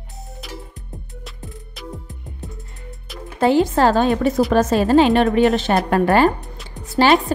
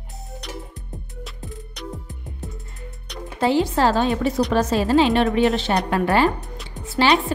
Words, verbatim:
தயிர் சாதம் எப்படி சூப்பராக செய்யுதுன்னு நான் இன்னொரு வீடியோவில் ஷேர் பண்ணுறேன். ஸ்நாக்ஸ்